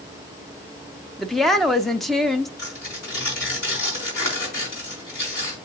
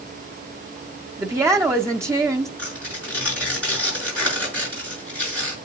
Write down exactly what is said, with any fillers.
The piano isn't tuned.